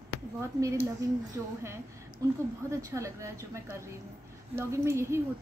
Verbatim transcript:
बहुत मेरे लविंग जो हैं उनको बहुत अच्छा लग रहा है जो मैं कर रही हूँ। ब्लॉगिंग में यही होता